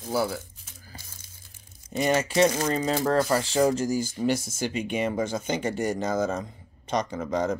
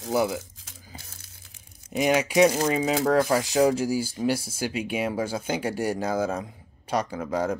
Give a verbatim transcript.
Love it. And I couldn't remember if I showed you these Mississippi Gamblers. I think I did now that I'm talking about it.